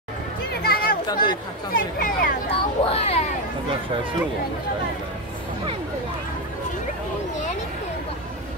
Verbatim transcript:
这个大概五十，再配两个会。那叫谁是我的谁？看着啦，其实你年龄。